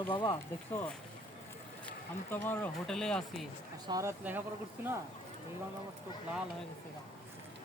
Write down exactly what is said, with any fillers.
বাবা দেখছো আমি তো আমার হোটেলে আছি, সারা রাত লেখাপড়া করছি না, এই জন্য আমার চোখ লাল হয়ে গেছে।